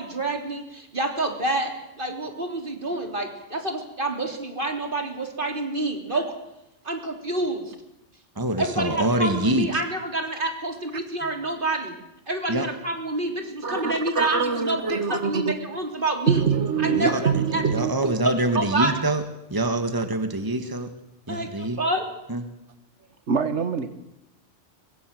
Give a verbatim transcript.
dragged me. Y'all felt bad. Like, what, what was he doing? Like, y'all supposed y'all mushed me. Why nobody was fighting me? No, I'm confused. I would have saw all the yeet. I never got on the app posting P T R and nobody. Everybody nope. had a problem with me. Bitches was coming at me like, I don't even know dicks up me, making rooms about me. I never got on the app. Y'all always out there with the yeeks out? Y'all always out there with the yeeks out? Yeah, the yeeks. Huh? Mine, no money.